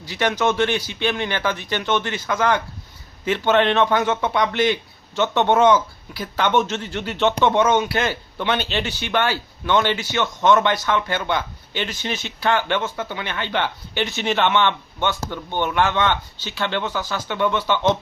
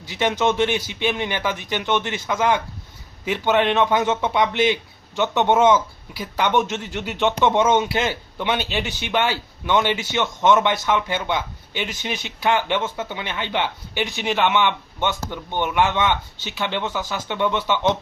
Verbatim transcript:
জিতেন চৌধুরী সিপিএমনি নেতা জিতেন চৌধুরী সাজাক ত্রিপুরানি নফাং যত পাবলিক যত বড় তাবো যদি যদি যত বড় অংখে তো মানে ADC by non ADC Har by সাল ফেরবা এডিসিনি শিক্ষা ব্যবস্থা তো মানে হাইবা এডিসিনি রামা রামা শিক্ষা ব্যবস্থা স্বাস্থ্য ব্যবস্থা